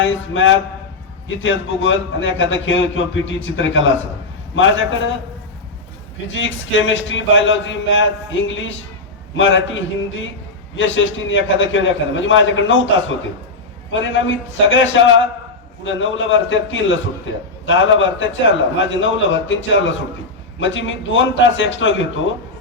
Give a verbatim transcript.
Science math इतिहास भूगोल आणि एखादा खेळ किंवा पीटी चित्रकला असं माझ्याकडं physics chemistry biology math English Marathi Hindi S S T एखादा खेळ एखादा म्हणजे माझ्याकडे नऊ तास होते. परिणामी सगळ्या शाळा पुढे नऊला भरत्या तीनला सुटत्या दहाला भरत्या चारला माझी नऊला भरते चारला सुटते म्हणजे मी दोन तास एक्स्ट्रा घेतो